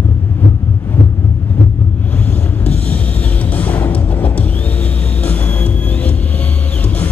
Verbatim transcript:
(no speech)